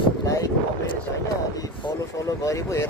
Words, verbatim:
like comment होइन अलि follow सलो गरी पो हेर